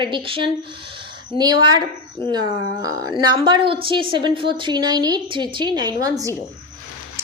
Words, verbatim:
Prediction নেওয়ার number হচ্ছে seven four three nine eight three three nine one zero.